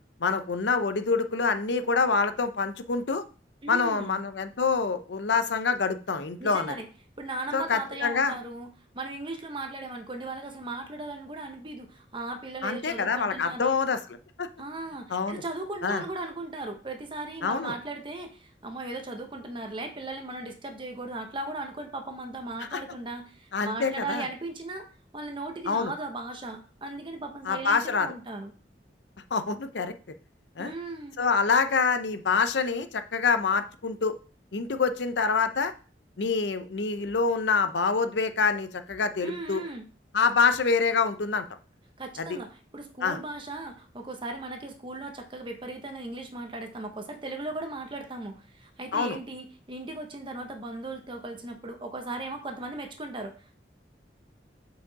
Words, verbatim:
మనకున్న ఒడిదుడుకులు అన్నీ కూడా వాళ్ళతో పంచుకుంటూ, మనం హ్మ్. మనం ఎంతో ఉల్లాసంగా గడుపుతాం ఇంట్లో నిజంగానే. అన్నది. ఇప్పుడు సో, నానమ్మ, తాతయ్య ఖచ్చితంగా ఉంటారు. మనం ఇంగ్లీష్‌లో మాట్లాడామనుకోండి, వాళ్ళకసలు మాట్లాడాలని గూడా అనిపియదు. ఆ! పిల్లలు ఏదో అంతే కదా! వాళ్ళకి అర్థం చదువుకుంటున్నారులే అవ్వదసలు. ఆ! ఏదో అవును. ఆ! చదువుకుంటున్నారని గూడా అనుకుంటారు. ప్రతిసారి మనం అవును. మాట్లాడితే, అమ్మో! ఏదో చదువుకుంటున్నారులే, పిల్లల్ని మనం డిస్టర్బ్ చేయకూడదు అట్లా గూడా అనుకోని పాపం మనతో మాట్లాడకుండా, అంతే కదా! మాట్లాడాలి అనిపించినా వాళ్ళ నోటికి అవును. రాదు ఆ భాష. అందుకని పాపం ఆ భాష సైలెంట్‌గా రాదు. ఉంటారు. అవును. కరెక్ట్. ఆ! హ్మ్. సో, అలాగా నీ భాషని చక్కగా మార్చుకుంటూ, ఇంటికొచ్చిన తర్వాత నీ నీలో ఉన్న ఆ భావోద్వేగాన్ని చక్కగా హ్మ్. తెలుపుతూ, హ్మ్. ఆ భాష వేరేగా ఉంటుందంటావు. అది. ఖచ్చితంగా. ఇప్పుడు ఆ! స్కూల్ భాష ఒక్కోసారి మనకి స్కూల్‌లో చక్కగా విపరీతంగా ఇంగ్లీష్ మాట్లాడేస్తాం. ఒక్కోసారి తెలుగులో కూడా మాట్లాడతాము. అయితే అవును. ఏంటి, ఇంటికొచ్చిన తర్వాత బంధువులతో కలిసినప్పుడు ఒక్కోసారేమో కొంతమంది మెచ్చుకుంటారు.